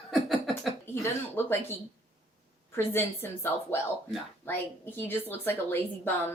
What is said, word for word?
He doesn't look like he presents himself well. No. Like, he just looks like a lazy bum.